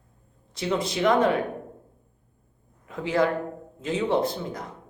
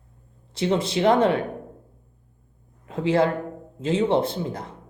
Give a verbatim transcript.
지금 시간을 허비할 여유가 없습니다.